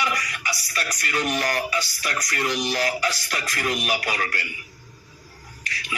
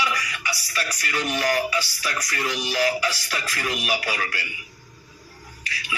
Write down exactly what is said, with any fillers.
আস্তাগফিরুল্লাহ আস্তাগফিরুল্লাহ আস্তাগফিরুল্লাহ পড়বেন।